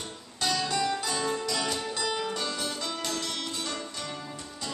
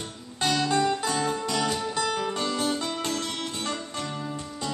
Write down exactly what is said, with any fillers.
(no speech)